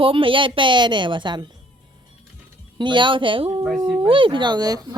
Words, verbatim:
ผมให้ยายแปรแน่ว่าซั่นเหนียวแท้อุ้ยพี่น้องเอ้ย